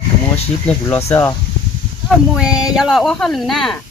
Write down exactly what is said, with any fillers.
mua ship này của lò sao à mua giờ lò quá hơn nữa nè